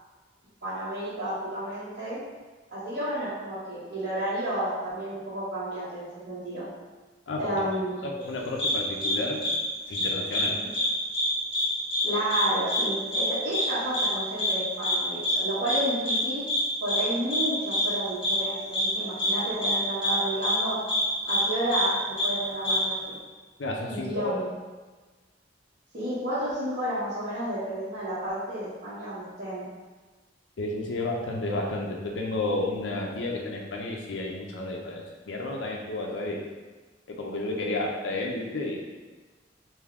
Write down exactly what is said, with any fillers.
para mí básicamente. Así que bueno, como que el horario es también un poco cambiante en ese sentido. Ah, porque son Em, como una profe particular internacional. claro, sí. Es- Ella pasa con gente de España, de hecho, lo cual es difícil porque hay muchas horas de diferencia. Así que imagínate tener que andar navegando a qué hora se puede tener una clase. Claro, son cinco horas. Serían, sí, cuatro o cinco horas más o menos dependiendo de la parte de España donde estén. Sí, sí, sí, es bastante, es bastante. Yo tengo una tía que está en España y sí hay muchas horas de diferencia. Mi hermano también estuvo allá y es como que yo le quería a él, ¿viste?